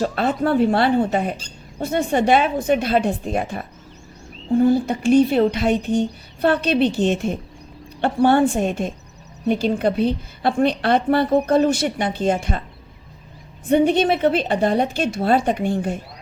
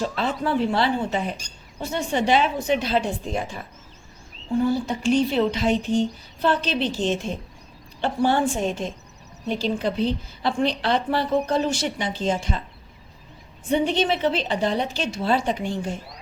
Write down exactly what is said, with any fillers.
जो आत्माभिमान होता है उसने सदैव उसे ढाढ़स दिया था। उन्होंने तकलीफ़ें उठाई थी, फाके भी किए थे, अपमान सहे थे, लेकिन कभी अपनी आत्मा को कलुषित न किया था। जिंदगी में कभी अदालत के द्वार तक नहीं गए।